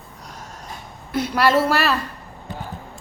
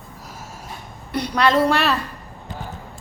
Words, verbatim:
มาลุงมา